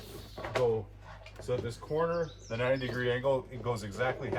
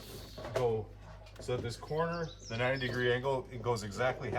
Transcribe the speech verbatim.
go, so at this corner, the ninety degree angle, it goes exactly